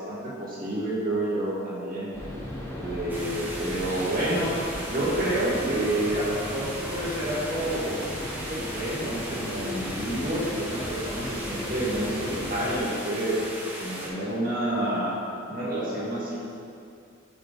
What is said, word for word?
bastante posible, creo yo también, eh, pero bueno, yo creo que a lo mejor puede ser algo extremo, como individuo, que una persona se siente muy solitaria, puede tener una, una relación así